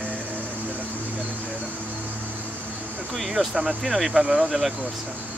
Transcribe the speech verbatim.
della fisica leggera. Per cui io stamattina vi parlerò della corsa.